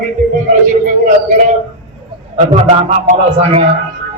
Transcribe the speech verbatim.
पंधराशे रुपये मुळात करा. आता दाना मला सांगा.